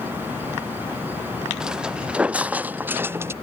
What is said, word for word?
(no speech)